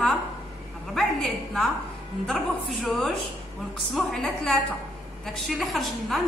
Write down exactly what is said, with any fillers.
الربع اللي عندنا نضربوه في جوج ونقسموه على ثلاثة، داكشي اللي خرج لنا